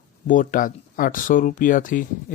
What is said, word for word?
બોટાદ આઠસો રૂપિયાથી